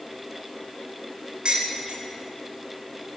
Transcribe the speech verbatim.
(no speech)